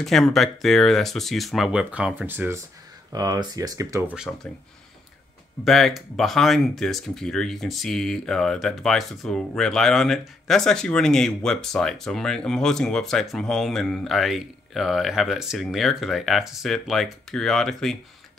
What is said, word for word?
The camera back there, that's what's used for my web conferences. Uh, let's see, I skipped over something. Back behind this computer, you can see uh, that device with the red light on it. That's actually running a website. So I'm, running, I'm hosting a website from home, and I uh, have that sitting there because I access it like periodically.